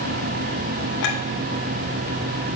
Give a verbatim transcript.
(no speech)